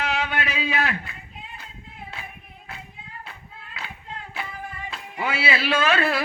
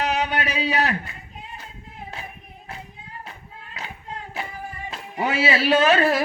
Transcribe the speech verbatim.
எல்லோரும்